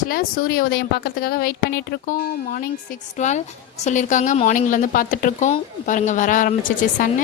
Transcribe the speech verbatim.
ஈஸ்ட்டில் சூரிய உதயம் பார்க்குறதுக்காக வெயிட் பண்ணிகிட்ருக்கோம். மார்னிங் சிக்ஸ் டுவெல் சொல்லியிருக்காங்க. மார்னிங்லேருந்து பார்த்துட்ருக்கோம். பாருங்கள், வர ஆரம்பிச்சிச்சு சன்னு.